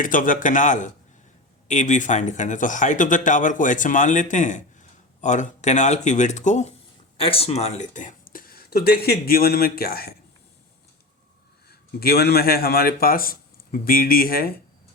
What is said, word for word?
Width of the canal A B find करना है। तो हाइट ऑफ द टावर को एच मान लेते हैं और कैनाल की विड्थ को एक्स मान लेते हैं। तो देखिए गिवन में क्या है, गिवन में है हमारे पास बी डी है,